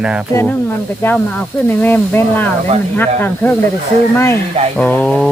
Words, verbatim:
นะเพื่อนมันก็เจ้ามาเอาขึ้นในแม่เป็นลาวแล้วมันหักกลางเครื่องเลยไปซื้อไม่โอ้